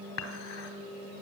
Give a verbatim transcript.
(no speech)